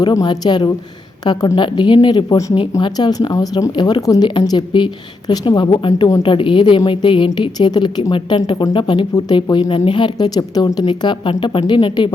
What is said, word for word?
ఎవరో మార్చారు, కాకుండా డిఎన్ఏ రిపోర్ట్ని మార్చాల్సిన అవసరం ఎవరికి ఉంది అని చెప్పి కృష్ణబాబు అంటూ ఉంటాడు. ఏదేమైతే ఏంటి, చేతులకి మట్టి అంటకుండా పని పూర్తయిపోయిందని నిహారిక చెప్తూ ఉంటుంది. ఇక పంట పండినట్టే